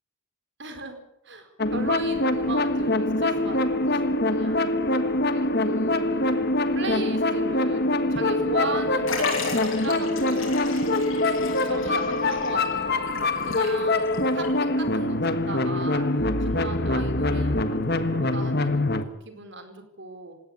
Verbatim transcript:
별로인 음악들이 있었어 가지고 그냥 그 플레이리스트를 자기가 좋아하는 음악을 골라 놓고 그렇게 약간 그런 것 같아. 그냥 탐색 같은 거 듣다가 중간에 '아 이 노래는 좀 별로다.' 하면 좀 기분 안 좋고